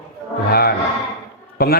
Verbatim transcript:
Tuhan.